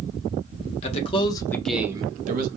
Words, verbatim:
At the close of the game, there was